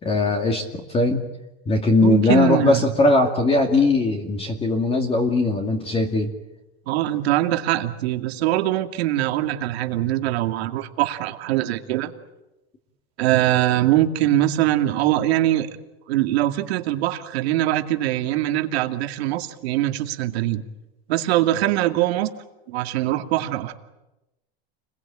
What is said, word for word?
آآ قشطة فاهم، لكن إن أنا ممكن. أروح بس أتفرّج على الطبيعة دي مش هتبقى مناسبة أوي لينا والّا أنت شايف إيه؟ آه، أنت عندك حق في دي، بس برضه ممكن أقول لك على حاجة بالنسبة لو هنروح بحر أو حاجة زي كده. آه ممكن مثلا أو يعني لو فكرة البحر خلينا بقى كده، يا إما نرجع لداخل مصر يا إما نشوف سانتارين. بس لو دخلنا جوه مصر وعشان نروح بحر أو